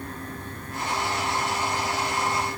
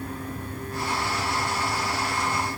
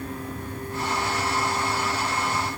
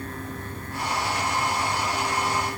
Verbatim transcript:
(no speech)